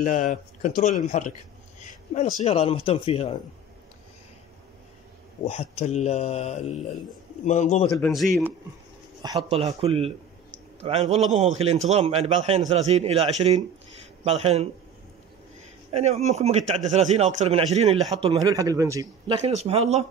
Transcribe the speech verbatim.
الكنترول المحرك. معنا سيارة أنا مهتم فيها، وحتى منظومة البنزين أحط لها كل، طبعا والله مو هو الانتظام، يعني بعض الأحيان ثلاثين إلى عشرين، بعض الأحيان يعني ممكن ممكن تعدى ثلاثين أو أكثر من عشرين اللي حطوا المحلول حق البنزين، لكن سبحان الله